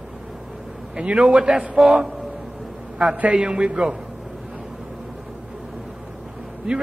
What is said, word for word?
And you know what that's for? I'll tell you when we go.